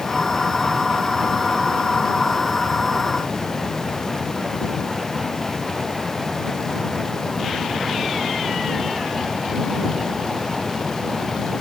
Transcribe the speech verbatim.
(no speech)